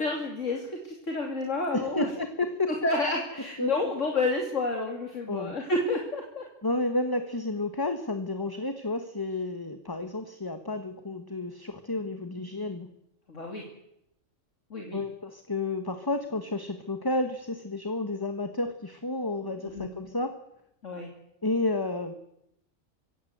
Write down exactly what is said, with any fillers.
Je lui dis, est-ce que tu t'es lavé les mains avant? Non? Bon, bah laisse-moi alors, je le fais moi. Ouais. Non, mais même la cuisine locale, ça me dérangerait, tu vois, si, par exemple, s'il y a pas de con de sûreté au niveau de l'hygiène. Bah oui, oui, oui. Ouais, parce que parfois, tu quand tu achètes local, tu sais, c'est des gens, des amateurs qui font, on va dire ça Mmh. comme ça Oui. et heu